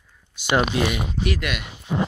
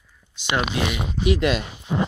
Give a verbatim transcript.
sobie idę